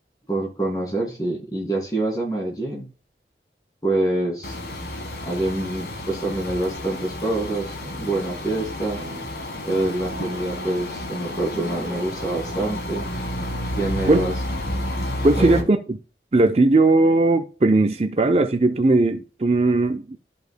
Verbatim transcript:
por conocer, sí. Y ya si vas a Medellín, pues, hay, un- pues también hay bastantes cosas, buena fiesta, eh, la comida pues en lo personal me gusta bastante, tiene ¿Cuál, bas- cuál sería como tu platillo principal? Así que tú me, tú